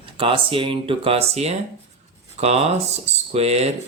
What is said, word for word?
cos A into cos A, cos square